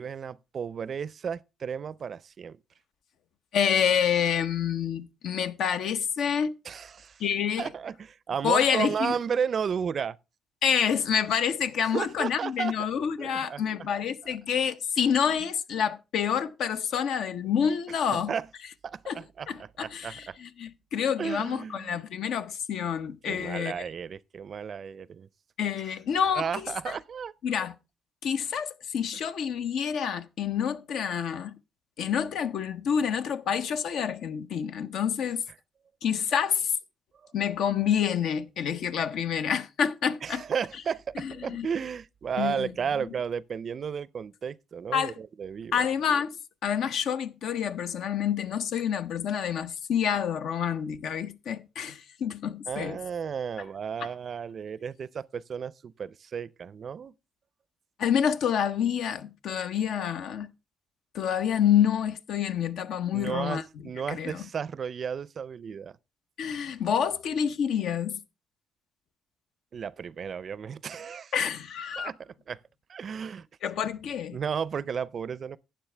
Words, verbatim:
en la pobreza extrema para siempre. Eh, me parece que Amor voy a con elegir. hambre no dura. Es, me parece que amor con hambre no dura. Me parece que si no es la peor persona del mundo, creo que vamos con la primera opción. Qué eh, mala eres, qué mala eres. Eh, no, quizás, mira, quizás si yo viviera en otra, en otra cultura, en otro país, yo soy de Argentina, entonces quizás me conviene elegir la primera. Vale, claro, claro, dependiendo del contexto, ¿no? Ad, además, además, yo, Victoria, personalmente no soy una persona demasiado romántica, ¿viste? Entonces. Ah, vale, eres de esas personas súper secas, ¿no? Al menos todavía, todavía, todavía no estoy en mi etapa muy no romántica. Has, no has creo. desarrollado esa habilidad. ¿Vos qué elegirías? La primera, obviamente. ¿Pero por qué? No, porque la pobreza no,